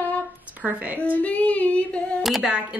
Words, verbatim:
It's perfect. Believe it. We back in